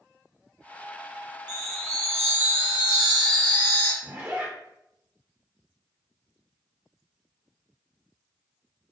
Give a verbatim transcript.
(no speech)